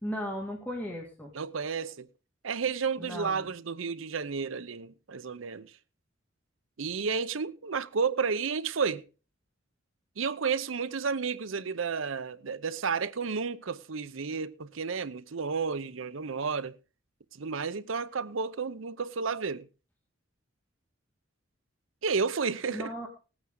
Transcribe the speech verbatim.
Não, não conheço. Não conhece? É região dos Não. lagos do Rio de Janeiro ali, mais ou menos. E a gente marcou para ir e a gente foi. E eu conheço muitos amigos ali da, de- dessa área que eu nunca fui ver, porque, né, é muito longe de onde eu moro e tudo mais, então acabou que eu nunca fui lá ver. E aí eu fui. Não.